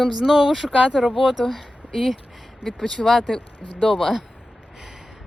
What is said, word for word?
Знову шукати роботу і відпочивати вдома.